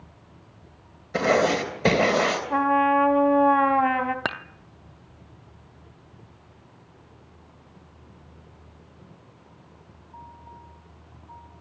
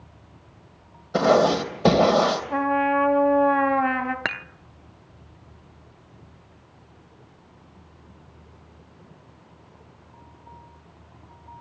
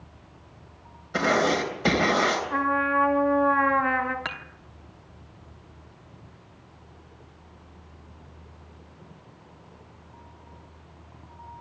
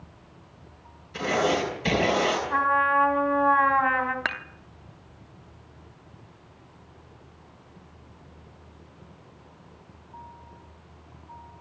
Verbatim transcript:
(no speech)